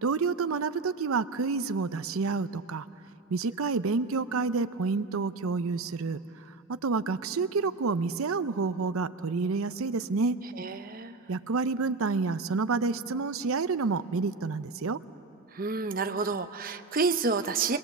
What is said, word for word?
同僚と学ぶときはクイズを出し合うとか、短い勉強会でポイントを共有する、あとは学習記録を見せ合う方法が取り入れやすいですね。へえ。役割分担やその場で質問し合えるのもメリットなんですよ。うん、なるほど。クイズを出し